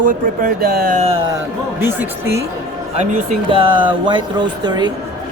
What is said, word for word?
I will prepare the B sixty. I'm using the white roastery.